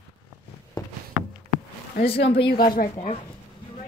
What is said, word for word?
I'm just gonna put you guys right there.